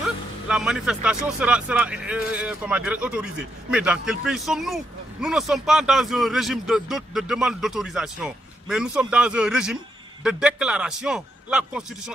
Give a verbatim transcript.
La manifestation sera, sera euh, comment dire, autorisée. Mais dans quel pays sommes-nous? Nous ne sommes pas dans un régime de, de, de demande d'autorisation, mais nous sommes dans un régime de déclaration. La Constitution